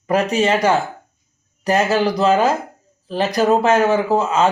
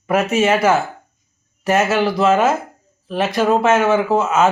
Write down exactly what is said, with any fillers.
ప్రతి ఏటా తేగల ద్వారా లక్ష రూపాయల వరకు